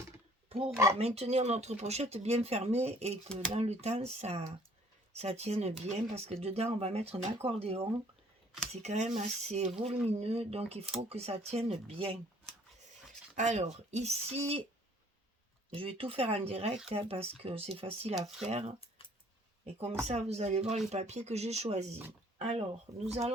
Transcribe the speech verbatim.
pour maintenir notre pochette bien fermée et que dans le temps ça, ça tienne bien, parce que dedans on va mettre un accordéon, c'est quand même assez volumineux, donc il faut que ça tienne bien. Alors ici je vais tout faire en direct hein, parce que c'est facile à faire et comme ça vous allez voir les papiers que j'ai choisis. Alors nous allons